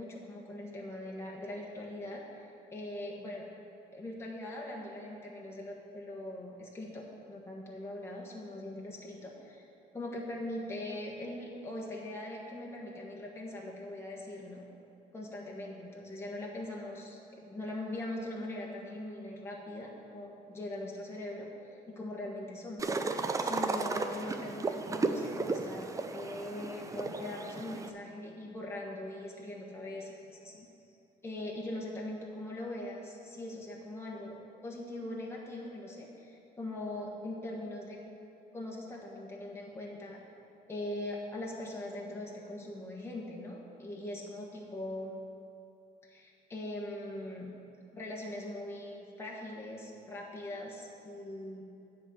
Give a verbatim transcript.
mucho como con el tema de la, de la virtualidad. Eh, bueno, virtualidad hablándolo en términos de lo, de lo escrito, no tanto de lo hablado, sino más bien de lo escrito, como que permite el, o esta idea de que me permite a mí repensar lo que voy a decir, ¿no? Constantemente. Entonces ya no la pensamos, eh, no la enviamos de una manera tan genuina y rápida como llega a nuestro cerebro y como realmente somos, sino también me permite a mí poder estar, eh, como quedarnos en un mensaje y borrando y escribiendo otra vez y cosas así. Eh, y yo no sé también tú cómo lo veas, si eso sea como algo positivo o negativo, no lo sé, como en términos de cómo se está también teniendo en cuenta eh, a las personas dentro de este consumo de gente, ¿no? Y, y es como tipo em, relaciones muy frágiles, rápidas, y